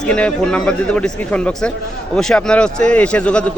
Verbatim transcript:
স্ক্রিনে phone number দিয়ে দেবো ডিসক্রিপশন বক্সে, অবশ্যই আপনারা হচ্ছে এসে যোগাযোগ